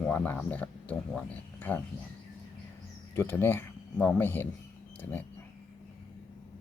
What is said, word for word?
หัวหนามนะครับตรงหัวเนี่ยข้างหัวจุดตรงนี้มองไม่เห็นตรงนี้